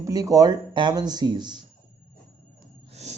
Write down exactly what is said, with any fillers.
simply called M N Cs.